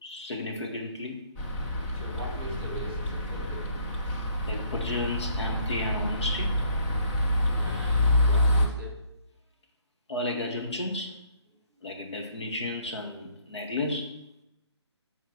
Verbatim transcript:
significantly. So what makes the relationship healthier? Like presence, empathy, and honesty, What makes it? or like assumptions, like definitions and necklace.